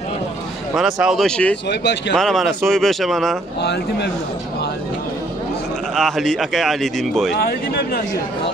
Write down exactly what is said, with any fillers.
Mana savdo shi. Mana mana so'yib o'sha mana. Ali meblag. Ali. Ahli, aka Ali din boy. Ali meblag.